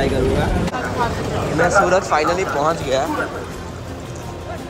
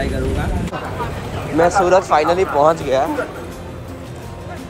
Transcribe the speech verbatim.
करूँगा मैं। सूरज फाइनली पहुँच गया।